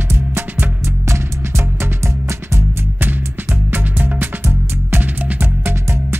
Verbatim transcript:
(no speech)